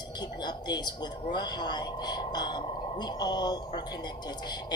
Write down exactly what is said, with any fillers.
keeping updates with Royal High. Um, we all are connected.